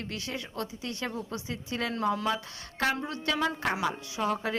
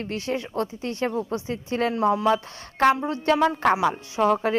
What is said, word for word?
বিশেষ অতিথি হিসেবে উপস্থিত ছিলেন মোহাম্মদ কামরুজ্জামান কামাল, সহকারী